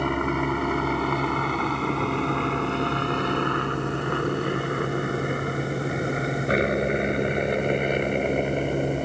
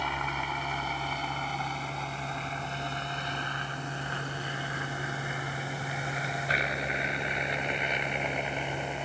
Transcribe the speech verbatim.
(no speech)